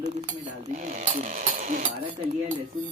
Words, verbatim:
लोग इसमें डाल देंगे लहसुन। ये बारह कलियां लहसुन